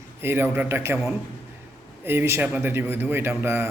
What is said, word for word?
এই রাউটারটা কেমন এই বিষয়ে আপনাদের রিভিউ দেবো। এটা আমরা